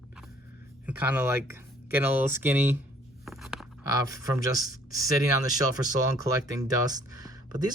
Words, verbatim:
and kind of like getting a little skinny uh, from just sitting on the shelf for so long collecting dust. But these